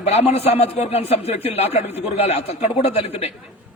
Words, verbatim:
బ్రాహ్మణ సామాజిక వర్గానికి సంబంధించిన వ్యక్తులు నాకు అడుగుతూ కూరగాలి అక్కడ కూడా దళితుడే.